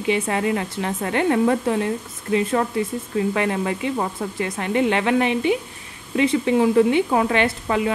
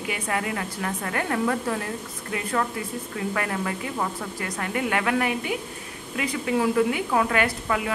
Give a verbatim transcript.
ఏ శారీ నచ్చినా సరే నెంబర్తోనే screen shot తీసి స్క్రీన్ పై నెంబర్కి వాట్సాప్ చేసేయండి. లెవెన్ నైంటీ ఫ్రీ షిప్పింగ్ ఉంటుంది. కాంట్రాస్ట్ పళ్ళు